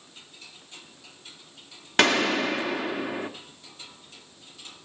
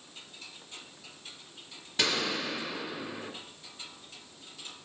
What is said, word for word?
(no speech)